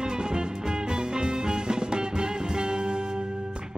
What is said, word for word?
(no speech)